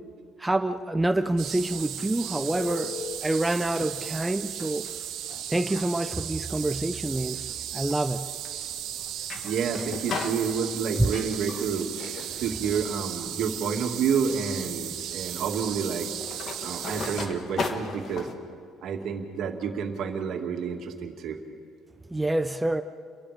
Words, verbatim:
have another conversation with you. However, I ran out of time, so thank you so much for this conversation, man. I love it. Yeah, thank you too. It was like really great to to hear um, your point of view and and obviously like uh, answering your questions, because I think that you can find it like really interesting too. Yes, sir.